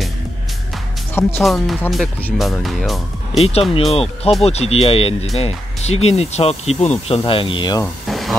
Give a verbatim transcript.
삼천삼백구십만 원이에요 일 점 육 터보 지디아이 엔진의 시그니처 기본 옵션 사양이에요.